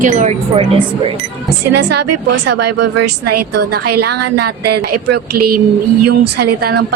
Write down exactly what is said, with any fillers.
Thank you, Lord, for this word. Sinasabi po sa Bible verse na ito na kailangan natin i-proclaim yung salita ng